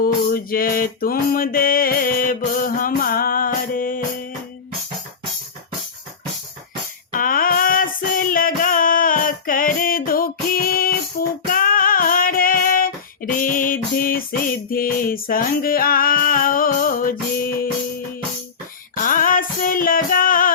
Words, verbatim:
जय तुम देव हमारे। आस लगा कर दुखी पुकारे, रिद्धि सिद्धि संग आओ जी। आस लगा